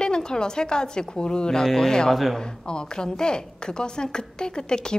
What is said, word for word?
뜨는 컬러 세 가지 고르라고 네, 해요. 맞아요. 어, 그런데 그것은 그때그때 기분